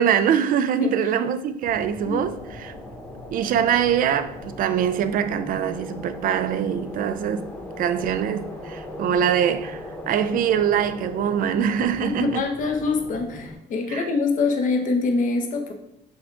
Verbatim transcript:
¿no? Entre la música y su voz. Y Shana, ella, pues también siempre ha cantado así súper padre y todas esas canciones, como la de I Feel Like a Woman. Ajá, justo. Eh, creo que justo Shania Twain tiene esto